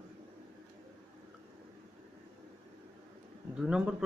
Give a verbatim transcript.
দুই নম্বর